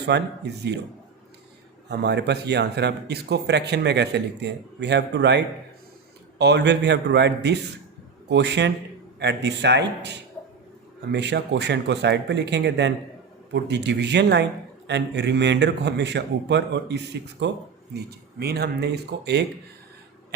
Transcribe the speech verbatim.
One is zero. हमारे पास ये answer. अब इसको फ्रैक्शन में कैसे लिखते हैं? We have to right always we have to right this quotient at the side, हमेशा कोशेंट को साइड पे लिखेंगे, then put the division line and reminder को हमेशा ऊपर और इस सिक्स को नीचे। मीन हमने इसको एक